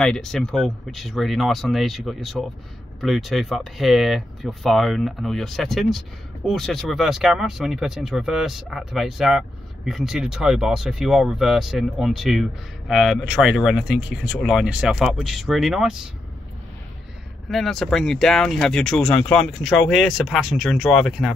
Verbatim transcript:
Made it simple, which is really nice on these. You've got your sort of Bluetooth up here for your phone and all your settings. Also it's a reverse camera, so when you put it into reverse, activates that. You can see the tow bar, so if you are reversing onto um, a trailer or anything, you can sort of line yourself up, which is really nice. And then as I bring you down, you have your dual zone climate control here, so passenger and driver can have